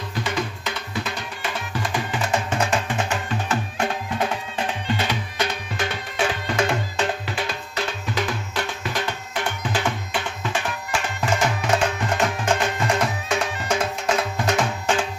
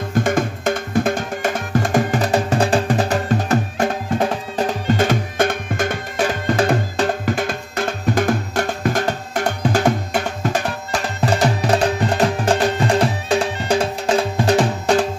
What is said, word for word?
(no speech)